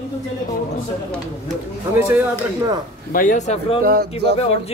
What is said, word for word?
हमेशा याद रखना भैया, सैफरॉन की